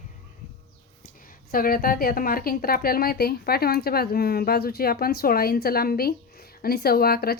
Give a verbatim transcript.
सगळ्यात आधी आता मार्किंग तर आपल्याला माहिती आहे, पाठीमागच्या बाजू बाजूची आपण सोळा इंच लांबी आणि सव्वा अकरा